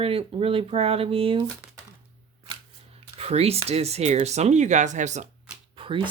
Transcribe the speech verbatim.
Really, really proud of you. Priestess here. Some of you guys have some